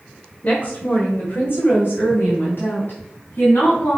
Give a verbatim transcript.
Next morning the prince arose early and went out. He had not long